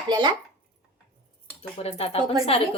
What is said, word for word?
आपल्याला तोपर्यंत आता आपण सारं